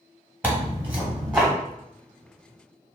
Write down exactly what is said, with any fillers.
(no speech)